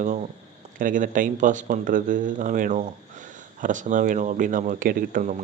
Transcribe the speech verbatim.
எனக்கு இந்த time pass பண்ணுறது தான் வேணும், அரசு தான் வேணும் அப்படின்னு நம்ம கேட்டுக்கிட்டு இருந்தோம்னா